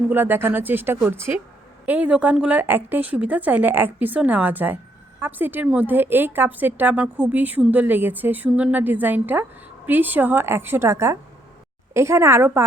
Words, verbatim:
গুলো দেখানোর চেষ্টা করছি। এই দোকানগুলোর একটাই সুবিধা, চাইলে এক পিসও নেওয়া যায়। কাপ সেটের মধ্যে এই কাপ সেটটা আমার খুবই সুন্দর লেগেছে, সুন্দর না ডিজাইনটা? পিস সহ একশো টাকা। এখানে আরও